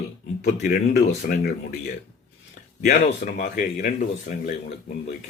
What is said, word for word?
முப்பத்தி ரெண்டு வசனங்கள் முடிய தியான வசனமாக இரண்டு வசனங்களை உங்களுக்கு முன்வைக்க